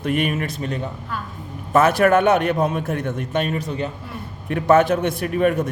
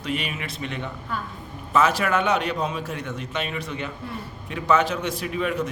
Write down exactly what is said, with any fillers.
तो ये यूनिट्स मिलेगा। हाँ। पाँच हजार डाला और ये भाव में खरीदा तो इतना यूनिट्स हो गया। फिर पाँच हजार को इससे डिवाइड कर